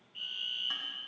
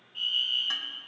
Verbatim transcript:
(no speech)